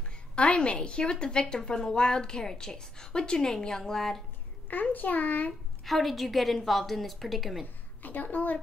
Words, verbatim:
I'm May, here with the victim from the wild carrot chase. What's your name, young lad? I'm John. How did you get involved in this predicament? I don't know what a